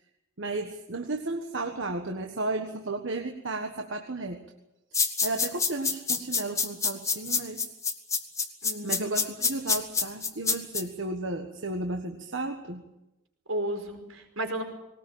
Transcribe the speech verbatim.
Mas não precisa ser um salto alto, né? Só ele só falou pra evitar sapato reto. Aí eu até comprei um chinelo com um saltinho, mas... Hum. Mas eu gosto muito de usar o salto. E você, você usa, você usa bastante salto? Uso. Mas eu não